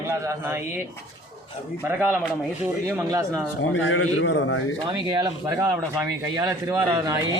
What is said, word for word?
ಮಂಗಳಾಸನಾಯಿ ಬರಗಾಲ ಮಠ ಮೈಸೂರಿಲೆயும் ಮಂಗಳಾಸನ சுவாமிக்கு ஏழ திருவாராதனாயி சுவாமிக்கு ஏழ பரகால மட சுவாமி கையால திருவாராதனாயி